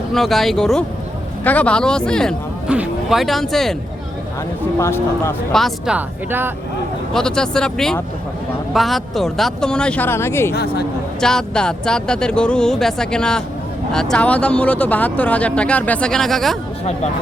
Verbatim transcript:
কোনো গাই গরু কাকা ভালো আছেন? কয়টা আনছেন? পাঁচটা। এটা কত চাচ্ছেন আপনি? বাহাত্তর। দাঁত তো মনে হয় সারা নাকি? চার দাঁত। চার দাঁতের গরু বেচা কেনা, চাওয়া দাম মূলত বাহাত্তর হাজার টাকা। আর বেচা কেনা কাকা